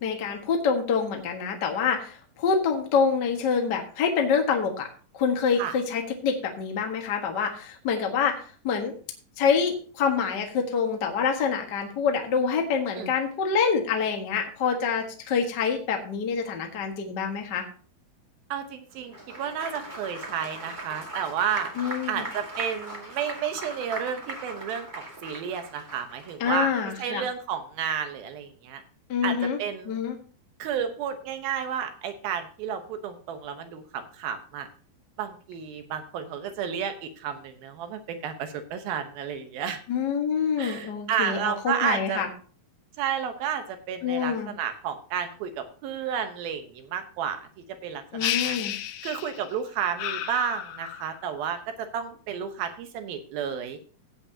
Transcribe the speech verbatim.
ในการพูดตรง ๆ เหมือนกันนะ แต่ว่าพูดตรง ๆ ในเชิงแบบให้เป็นเรื่องตลกอะ คุณเคย ค่เคะ ยใช้เทคนิคแบบนี้บ้างไหมคะ? แบบว่าเหมือนกับว่า เหมือน ใช้ความหมายอะคือตรง แต่ว่าลักษณะการพูดอะดูให้เป็นเหมืออนืม การพูดเล่น อะไรอย่างเงี้ย พอจะ ช เคยใช้แบบนี้ในสถานการณ์จริงบ้างไหมคะ? เอาจริง ๆ คิดว่าน่าจะเคยใช้นะคะ แต่ว่าอืม อาจจะเป็น ไม่ ไม่ใช่ในเรื่องที่เป็นเรื่องของซีเรียสน่ะค่ะ หมายถึงอา ว่าไม่ใช่ค่เรื่อะ งของงาน หรืออะไรอย่างเงี้ย ออือาจฮจึ ะเป็น อือฮึ คือพูดง่าย ๆ ว่า ไอ้การที่เราพูดตรง ๆ แล้วมันดูขำ ๆ อะ บางทีบางคนเขาก็จะเรียกอีกคำหนึ่งเนาะว่า มันเป็นการประชดประชัน อะไรอย่างเงี้ย อืม โออเค า เอรา เขก้็าใจอาจจะ ค่ะ ใช่ เราก็อาจจะเป็นอืในลักษม ณะของการคุยกับเพื่อน อะไรอย่างงี้ มากกว่าที่จะเป็นลักษอืณะนั้น ม คือคุยกับลูกค้ามีบ้างนะคะ แต่ว่าก็จะต้องเป็นลูกค้าที่สนิทเลย